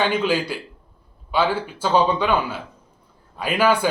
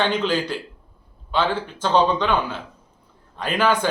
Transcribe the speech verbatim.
సైనికులైతే వారైతే పిచ్చ కోపంతోనే ఉన్నారు. అయినా సరే